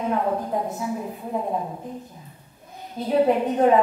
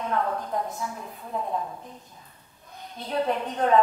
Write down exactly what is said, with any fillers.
una gotita de sangre fuera de la botella. Y yo he perdido la